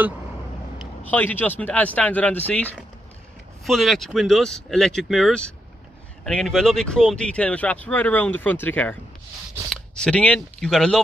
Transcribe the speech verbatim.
Height adjustment as standard on the seat. Full electric windows, electric mirrors. And again, you've got a lovely chrome detail which wraps right around the front of the car. Sitting in, you've got a lovely